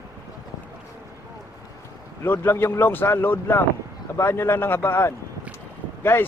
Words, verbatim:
Load lang yung longs ha, load lang. Habaan nyo lang ng habaan. Guys,